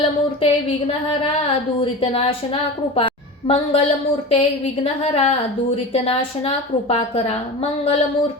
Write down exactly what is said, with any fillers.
मंगलमूर्ते विघ्नहरा दुरितनाशना कृपा मंगलमूर्ते विघ्नहरा दुरितनाशना कृपा करा मंगलमूर्ते